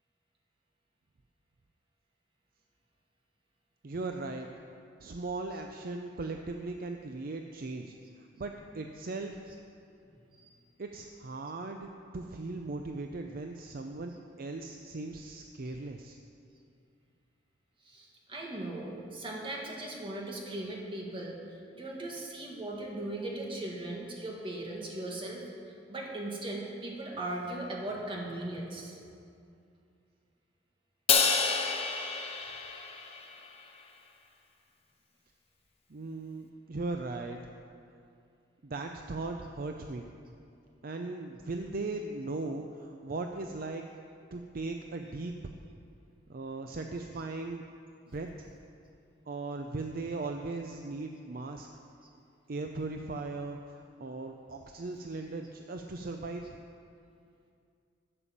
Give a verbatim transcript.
You are right. Small action collectively can create change, but itself it's hard to feel motivated when someone else seems careless. I know. Sometimes I just wanted to scream at people. Don't you see what you're doing at your children, your parents, yourself? But instead, people argue about convenience. Mm, you're right. That thought hurts me. And will they know what is like to take a deep, uh, satisfying breath? Or will they always need mask, air purifier, or oxygen cylinder just to survive?